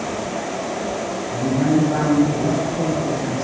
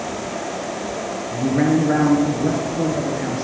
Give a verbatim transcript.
Di Van Brown,